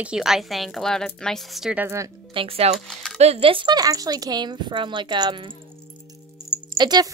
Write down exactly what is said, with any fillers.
cute, I think. A lot of my sister doesn't think so. But this one actually came from like um a different